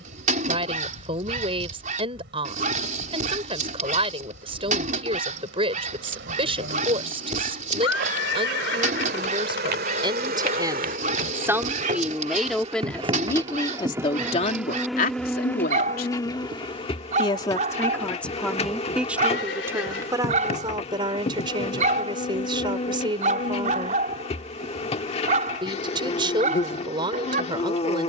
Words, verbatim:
riding the foamy waves end-on, and sometimes colliding with the stone piers of the bridge with sufficient force to split the unhewn timbers from end to end, some being made open as neatly as though done with axe and wedge. He has left three cards upon me, each due to return, but I will resolve that our interchange of courtesies shall proceed no farther. Leave two children belonging to her uncle and